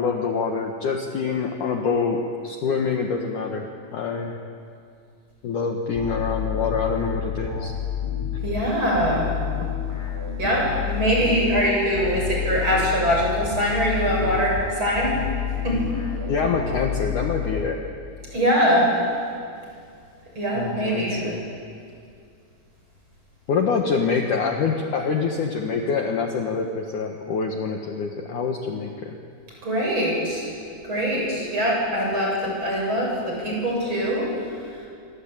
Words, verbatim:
Love the water. Jet skiing, on a boat, swimming, it doesn't matter. I love being around the water. I don't know what it is. Yeah. Yeah. Maybe, are you, is it your astrological sign? Are you a water sign? Yeah, I'm a Cancer. That might be it. Yeah. Yeah, maybe. What about Jamaica? I heard I heard you say Jamaica, and that's another place that I've always wanted to visit. How was Jamaica? Great, great. Yeah, I love the I love the people too.